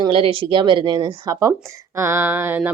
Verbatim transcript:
നിങ്ങളെ രക്ഷിക്കാൻ വരുന്നതെന്ന്. അപ്പം